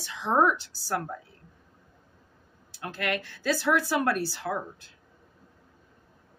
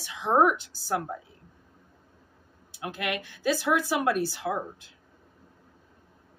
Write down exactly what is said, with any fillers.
hurt somebody. Okay? This hurt somebody's heart.